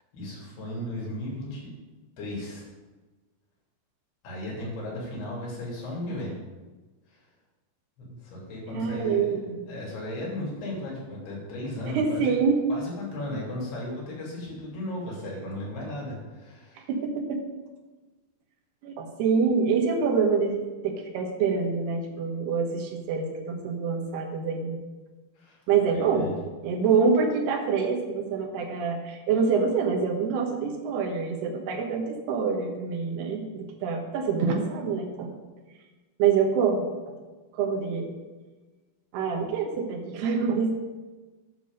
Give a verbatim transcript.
Isso foi em dois mil e vinte e três. Aí a temporada final vai sair só ano que vem. Só que aí quando sair. Caramba. É, só que aí é muito tempo, né? Tipo, até três anos, quase, Sim. quase quatro anos. Aí quando sair eu vou ter que assistir tudo de novo a série, pra não lembrar mais nada. Sim, esse é o problema de ter que ficar esperando, né? Tipo, ou assistir séries que estão sendo lançadas ainda. Mas é bom. Verdade. É bom porque tá fresco, você não pega. Eu não sei você, mas eu não gosto de spoiler. Você não pega tanto spoiler também, né? Do que tá, tá sendo lançado, né? Então. Mas eu corro. Corro de. Ah, eu não quero saber o que que vai acontecer.